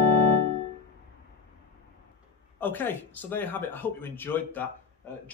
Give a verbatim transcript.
Okay, so there you have it. I hope you enjoyed that. Uh,